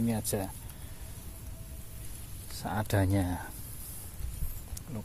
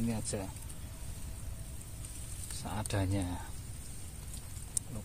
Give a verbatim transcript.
Ini aja seadanya.